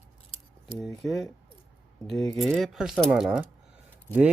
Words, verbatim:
네 개, 네 개에 팔십삼 하나.